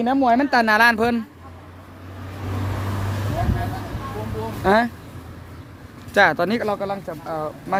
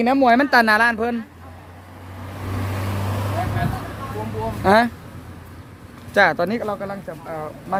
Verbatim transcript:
น้ำมวยมันตันหน้าร้านเพิ่นอะจ้าตอนนี้เรากำลังจะเอ่อมา